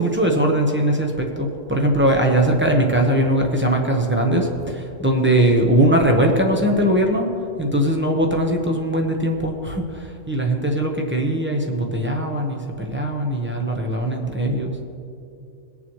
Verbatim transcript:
mucho desorden sí en ese aspecto. Por ejemplo, allá cerca de mi casa había un lugar que se llama Casas Grandes, donde hubo una revuelca, no sé, ante el gobierno, entonces no hubo tránsitos un buen de tiempo y la gente hacía lo que quería y se embotellaban y se peleaban y ya lo arreglaban entre ellos.